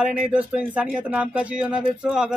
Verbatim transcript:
नहीं दोस्तों इंसानियत नाम का चीज होना दोस्तों।